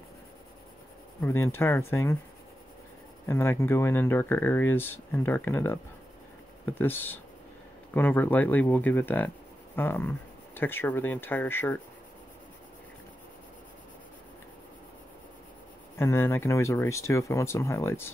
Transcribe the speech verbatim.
over the entire thing, and then I can go in in darker areas and darken it up. But this, going over it lightly, will give it that um, texture over the entire shirt. And then I can always erase too if I want some highlights.